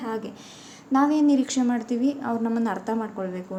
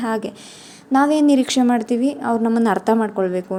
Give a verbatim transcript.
ಹಾಗೆ ನಾವೇನು ನಿರೀಕ್ಷೆ ಮಾಡ್ತೀವಿ ಅವ್ರು ನಮ್ಮನ್ನು ಅರ್ಥ ಮಾಡ್ಕೊಳ್ಬೇಕು,